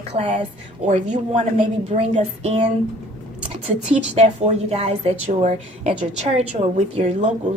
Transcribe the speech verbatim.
class, or if you want to maybe bring us in to teach that for you guys at your at your church or with your local